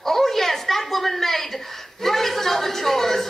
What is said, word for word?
Oh yes, that woman made brazen overtures.